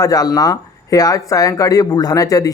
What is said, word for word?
जालना हे आज सायंकाळी बुलढाण्याच्या दिशेने